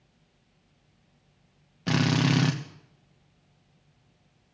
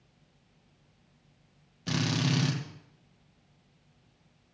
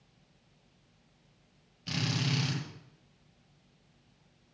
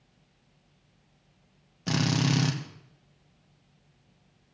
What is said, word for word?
(no speech)